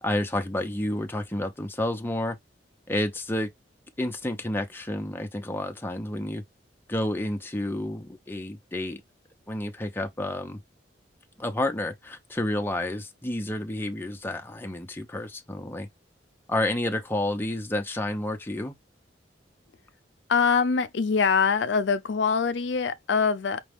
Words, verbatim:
either talking about you or talking about themselves more. It's the instant connection, I think a lot of times when you go into a date, when you pick up um, a partner, to realize these are the behaviors that I'm into personally. Are any other qualities that shine more to you? Um, yeah, uh, the quality of